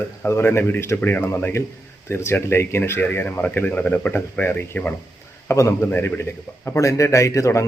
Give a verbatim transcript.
അതുപോലെ തന്നെ വീഡിയോ ഇഷ്ടപ്പെടുകയാണെന്നുണ്ടെങ്കിൽ തീർച്ചയായിട്ടും ലൈക്ക് ചെയ്യാനും ഷെയർ ചെയ്യാനും മറക്കരുത്. നിങ്ങളുടെ വിലപ്പെട്ട അഭിപ്രായം അറിയിക്കുകയും വേണം. അപ്പോൾ നമുക്ക് നേരെ വീഡിയോയിലേക്ക് പോകാം. അപ്പോൾ എൻ്റെ ഡയറ്റ് തുടങ്ങും